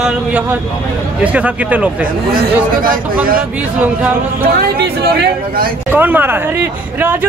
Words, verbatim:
यहाँ इसके साथ कितने लोग थे? इसके साथ पंद्रह बीस लोग थे। बीस लोग हैं। कौन मारा है? राजू।